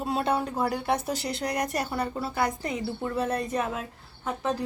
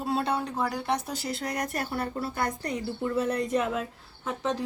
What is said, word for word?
মোটামুটি ঘরের কাজ তো শেষ হয়ে গেছে, এখন আর কোনো কাজ নেই। দুপুরবেলায় যে আবার হাত পা